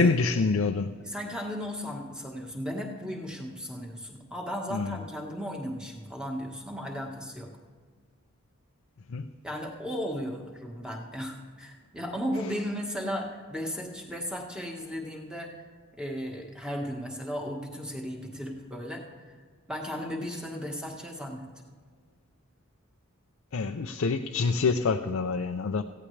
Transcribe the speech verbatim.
mi düşünüyordun? Sen kendini o san sanıyorsun. Ben hep buymuşum sanıyorsun. Aa ben zaten Hmm. kendimi oynamışım falan diyorsun ama alakası yok. Hı hı. Yani o oluyorum ben. Ya ama bu benim mesela Behzat, Behzat Ç'yi izlediğimde e, her gün mesela o bütün seriyi bitirip böyle ben kendimi bir sene Behzat Ç zannettim. Evet, üstelik cinsiyet farkı da var yani. Adam